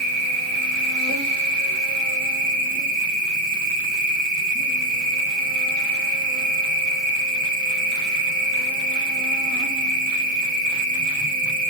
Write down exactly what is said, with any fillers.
(no speech)